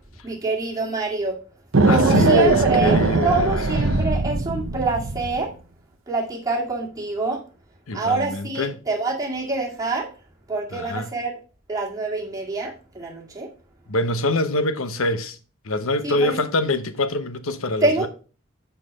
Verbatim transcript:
Mi querido Mario, como siempre, como siempre, es un placer platicar contigo. Ahora sí, te voy a tener que dejar porque Ajá. van a ser las nueve y media de la noche. Bueno, son las nueve con seis. Las nueve, sí, todavía pues, faltan veinticuatro minutos para las nueve.